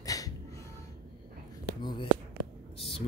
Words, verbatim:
Move it. Smooth.